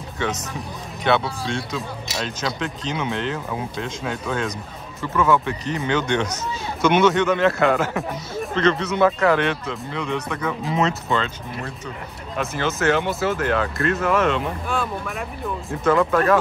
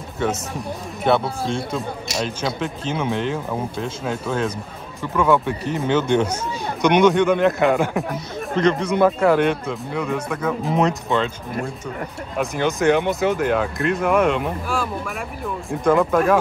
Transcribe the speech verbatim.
quiabo frito, aí tinha pequi no meio, algum peixe, né, e torresmo. Fui provar o pequi, meu Deus, todo mundo riu da minha cara, porque eu fiz uma careta, meu Deus, tá muito forte, muito, assim, ou você ama ou você odeia. A Cris, ela ama. Amo, maravilhoso. Então ela pega a